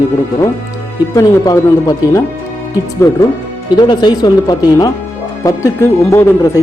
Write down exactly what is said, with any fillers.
கொடுக்குறோம். இப்போ நீங்கள் பார்க்குறது வந்து பார்த்தீங்கன்னா கிட்ஸ் பெட்ரூம். இதோட சைஸ் வந்து பார்த்தீங்கன்னா பத்துக்கு ஒம்போதுன்ற சைஸ்